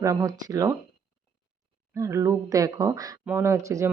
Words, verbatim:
Programme হচ্ছিল। আর look দেখো, মনে হচ্ছে যে